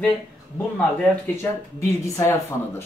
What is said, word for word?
ve bunlar değer tüketiciler bilgisayar fanıdır.